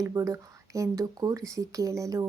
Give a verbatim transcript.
ಹೇಳ್ಬಿಡು ಎಂದು ಕೂರಿಸಿ ಕೇಳಲು